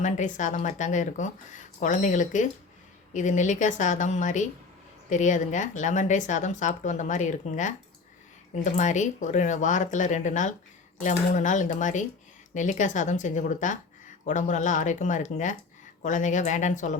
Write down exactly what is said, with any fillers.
Lemon rice சாதம் மாதிரி தாங்க இருக்கும். குழந்தைங்களுக்கு இது நெல்லிக்காய் சாதம் மாதிரி தெரியாதுங்க, லெமன் ரைஸ் சாதம் சாப்பிட்டு வந்த மாதிரி இருக்குங்க. இந்த மாதிரி ஒரு வாரத்தில் ரெண்டு நாள் இல்லை மூணு நாள் இந்த மாதிரி நெல்லிக்காய் சாதம் செஞ்சு கொடுத்தா உடம்பு நல்லா ஆரோக்கியமாக இருக்குங்க. குழந்தைங்க வேண்டான்னு சொல்ல